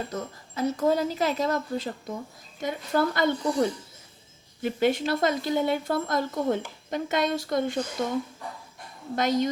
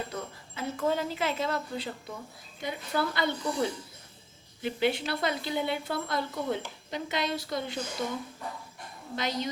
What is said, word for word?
जातो. अल्कोहोल आणि काय काय वापरू शकतो तर from alcohol, preparation of alkyl halide from alcohol पण काय यूज करू शकतो बाय यूज